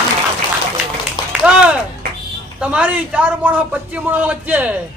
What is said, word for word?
તમારી ચાર મોણો પચીસ મોણો વચ્ચે